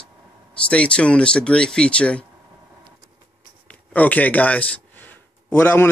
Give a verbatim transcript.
Stay tuned. It's a great feature. Okay, guys. What I want